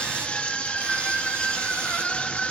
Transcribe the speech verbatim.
(no speech)